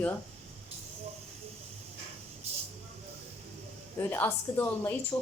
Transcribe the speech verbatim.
Böyle askıda olmayı çok